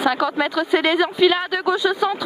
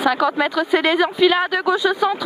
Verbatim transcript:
cinquante mètres, c'est des enfilades, gauche centre.